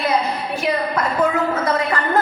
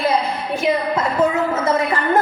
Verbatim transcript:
എനിക്ക് പലപ്പോഴും എന്താ പറയുക കണ്ണ്